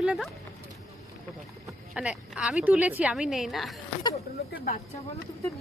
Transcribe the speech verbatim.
তুলে দাও। মানে আমি তুলেছি, আমি নেই না। ছোট লোকের বাচ্চা বলো, তুমি তো